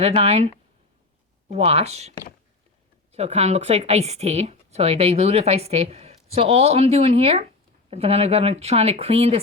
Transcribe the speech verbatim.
iodine wash. So it kind of looks like iced tea. So I dilute it with iced tea. So all I'm doing here is I'm gonna, gonna try to clean this